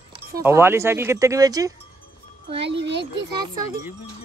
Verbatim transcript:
और वाली साइकिल कितने की बेची? वाली बेच दी सात सौ की।